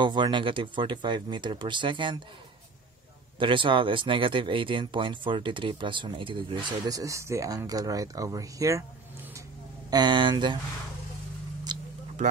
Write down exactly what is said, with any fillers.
over negative forty-five meter per second. The result is negative eighteen point four three plus one hundred eighty degrees. So this is the angle right over here. And